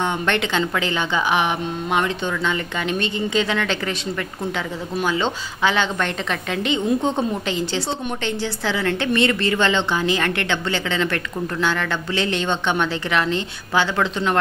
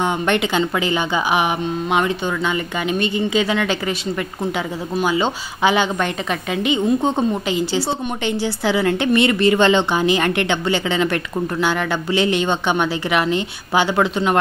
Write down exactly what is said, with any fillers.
బయట కనపడేలాగా ఆ మామిడి తోరణాలకు కానీ మీకు ఇంకేదైనా డెకరేషన్ పెట్టుకుంటారు కదా గుమ్మాల్లో, అలాగ బయట కట్టండి. ఇంకొక మూట ఏం చేస్తారు ఇంకొక మూట ఏం చేస్తారు అని అంటే, మీరు బీరువాలో కానీ అంటే డబ్బులు ఎక్కడైనా పెట్టుకుంటున్నారా, డబ్బులే లేవక్క మా దగ్గర అని బాధపడుతున్న